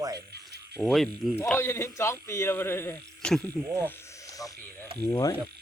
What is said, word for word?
โอ้ยโอ้ยยังถึงสองปีแล้วเลยโอ้สองปีแล้วโอ้ย